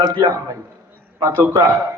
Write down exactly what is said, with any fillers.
Lafiya mai matuƙa.